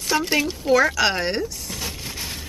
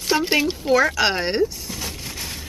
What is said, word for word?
something for us.